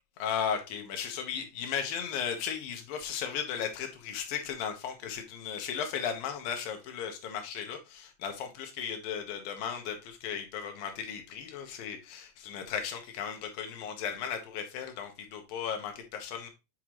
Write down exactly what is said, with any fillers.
Ah, ok. Mais c'est ça. Mais imagine, euh, tu sais, ils doivent se servir de l'attrait touristique, tu sais, dans le fond, que c'est une. C'est l'offre et la demande, hein, c'est un peu le, ce marché-là. Dans le fond, plus qu'il y a de, de demandes, plus qu'ils peuvent augmenter les prix, là. C'est, c'est une attraction qui est quand même reconnue mondialement, la Tour Eiffel, donc il ne doit pas euh, manquer de personnes